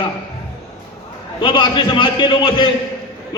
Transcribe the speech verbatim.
तो अब आपके समाज के लोगों से